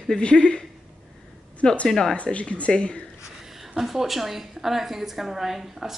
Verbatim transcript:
The view, it's not too nice, as you can see. Unfortunately, I don't think it's going to rain. I